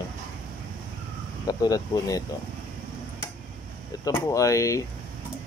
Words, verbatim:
Katulad po nito. Ito po ay